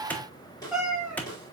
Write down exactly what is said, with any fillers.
(no speech)